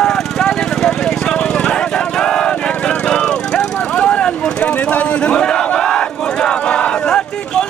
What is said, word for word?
Netaji